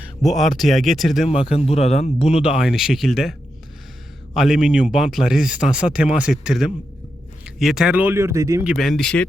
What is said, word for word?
Bu artıya getirdim. Bakın buradan bunu da aynı şekilde alüminyum bantla rezistansa temas ettirdim. Yeterli oluyor, dediğim gibi endişe